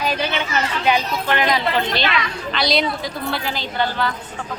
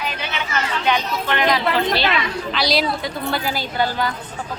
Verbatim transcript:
ಎದುರುಗಡೆ ಕಾಣಿಸ್ತಿದೆ, ಅಲ್ಲಿ ಕುತ್ಕೊಳ್ಳೋಣ ಅನ್ಕೊಂಡ್ವಿ. ಅಲ್ಲಿ ಏನು ಗೊತ್ತೆ ತುಂಬ ಜನ ಇದ್ರಲ್ವಾ, ಪಾಪ